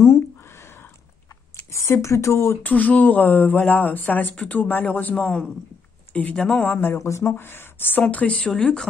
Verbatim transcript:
nous. C'est plutôt toujours, euh, voilà, ça reste plutôt malheureusement, évidemment, hein, malheureusement, centré sur Lucre.